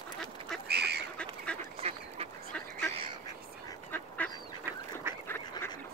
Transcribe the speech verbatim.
(no speech)